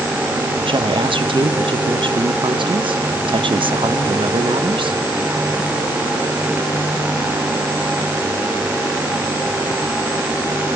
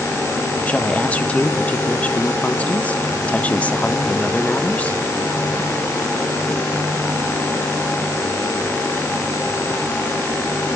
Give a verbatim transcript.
Shall I ascertain particulars for you, Constance? Touching Sally and other matters?